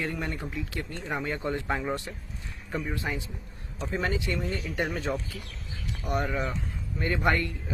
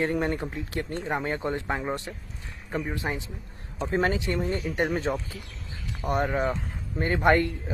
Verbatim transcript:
Engineering मैंने complete की अपनी रामैया कॉलेज बैंगलोर से कंप्यूटर साइंस में, और फिर मैंने छः महीने इंटेल में जॉब की। और मेरे भाई